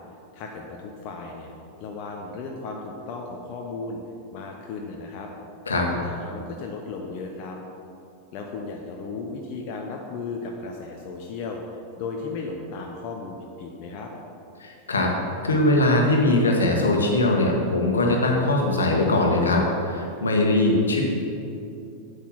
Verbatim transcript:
ถ้าเกิดว่าทุกฝ่ายเนี่ยระวังเรื่องความถูกต้องของข้อมูลมากขึ้นนะครับปัญหามันก็จะลดลงเยอะครับแล้วคุณอยากจะรู้วิธีการรับมือกับกระแสโซเชียลโดยที่ไม่หลงตามข้อมูลผิดๆไหมครับครับคือเวลาที่มีกระแสโซเชียลเนี่ยผมก็จะตั้งข้อสงสัยไว้ก่อนเลยครับไม่รีบเชื่อ